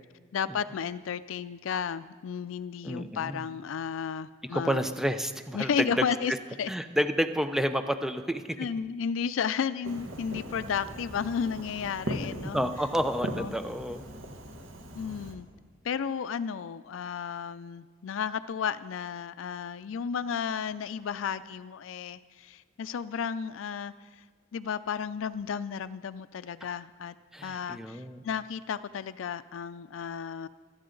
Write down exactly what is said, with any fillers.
Dapat Mm. ma-entertain ka, hmm, hindi yung Mm. parang, ah, Ikaw pa ma na-stress, 'di ba ikaw dagdag stress, ma-stress. dagdag problema pa tuloy. Hmm, hindi siya hin hindi productive ang nangyayari, eh, 'no? Oo, Oo. totoo. Hmm, pero ano, um, nakakatuwa na, ah, yung mga naibahagi mo, eh, na sobrang, ah, 'di ba parang ramdam na ramdam mo talaga at, ah, 'Yun. nakita ko talaga ang, ah